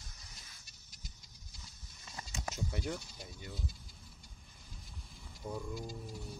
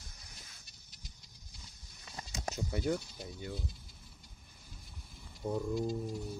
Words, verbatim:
Что, пойдет? Пойдет. Пору.